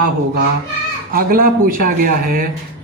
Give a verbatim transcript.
होगा। अगला पूछा गया है